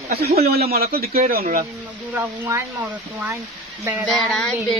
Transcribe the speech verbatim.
Asa hula hula malakol di kwero nora. Magura huan, moro tuan, beran.